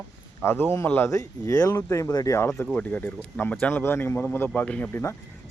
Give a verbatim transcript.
அதுவும் அல்லாது எழுநூற்றி ஐம்பது அடி ஆழத்துக்கு வெட்டி காட்டியிருக்கோம். நம்ம சேனலில் தான் நீங்கள் முத முத பார்க்குறீங்க அப்படின்னா